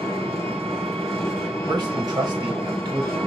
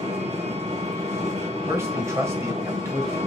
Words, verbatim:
First, you trust the account.